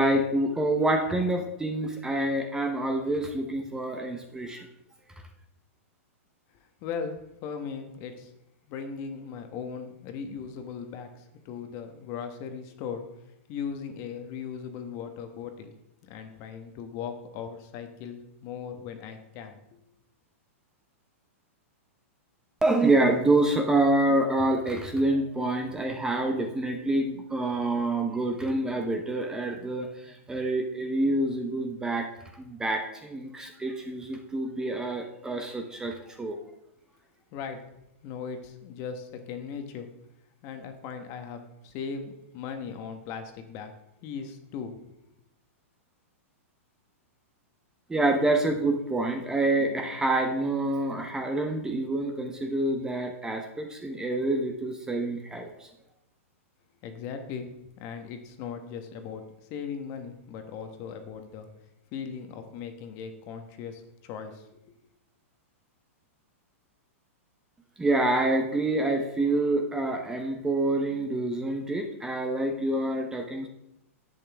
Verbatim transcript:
Like, uh, what kind of things I am always looking for inspiration. Well, for me, it's bringing my own reusable bags to the grocery store using a reusable water bottle and trying to walk or cycle more when I can. Yeah, those are all excellent points. I have definitely uh, gotten a better at the uh, re- reusable back back things. It used to be a, a such a chore. Right, no, it's just second nature. And I find I have saved money on plastic bag fees too. Yeah, that's a good point. I had no, hadn't even considered that aspects in every little saving helps. Exactly, and it's not just about saving money but also about the feeling of making a conscious choice. Yeah, I agree. I feel uh, empowering, doesn't it? I like you are talking